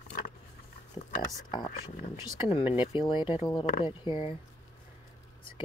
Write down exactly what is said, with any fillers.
the best option. I'm just going to manipulate it a little bit here.